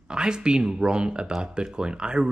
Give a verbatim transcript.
I've been wrong about Bitcoin. I